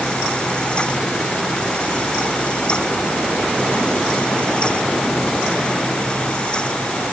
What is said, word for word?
(no speech)